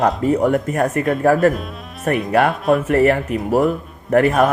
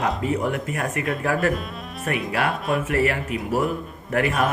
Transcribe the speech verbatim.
tapi oleh pihak Secret Garden, sehingga konflik yang timbul dari hal-hal